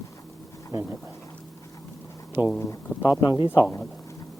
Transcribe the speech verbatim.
นั่นฮะตรงกระต๊อบรังที่สองครับ